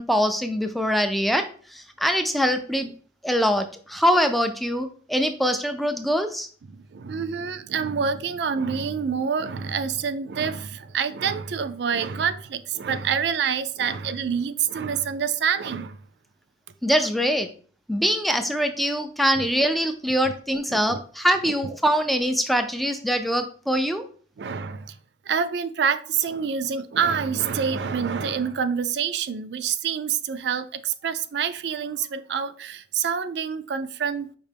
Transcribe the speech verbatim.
pausing before I react, and it's helped me a lot. How about you? Any personal growth goals? Mm-hmm. I'm working on being more assertive. I tend to avoid conflicts, but I realize that it leads to misunderstanding. That's great. Being assertive can really clear things up. Have you found any strategies that work for you? I've been practicing using I statement in conversation, which seems to help express my feelings without sounding confrontational.